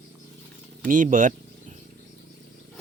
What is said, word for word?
มีเบิด